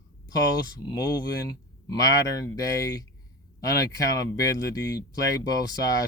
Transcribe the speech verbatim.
post, moving, modern day, unaccountability, play both sides.